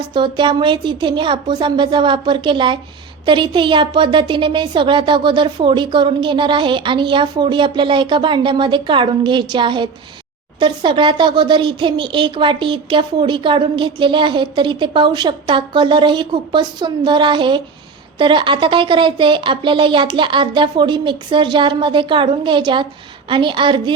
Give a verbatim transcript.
असतो, त्यामुळेच इथे मी हापूस आंब्याचा वापर केला आहे. तर इथे या पद्धतीने मी सगळ्यात अगोदर फोडी करून घेणार आहे आणि या फोडी आपल्याला एका भांड्यामध्ये काढून घ्यायच्या आहेत. तर सगळ्यात अगोदर इथे मी एक वाटी इतक्या फोडी काढून घेतलेल्या आहेत. तर इथे पाहू शकता कलरही खूपच सुंदर आहे. तर आता काय करायचं आहे, आपल्याला यातल्या अर्ध्या फोडी मिक्सर जारमध्ये काढून घ्यायच्यात आणि अर्धी